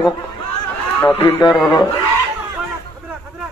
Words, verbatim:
Nah, fieldar holo